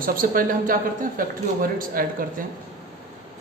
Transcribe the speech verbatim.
सबसे पहले हम क्या करते हैं, फैक्ट्री ओवरहेड्स ऐड करते हैं।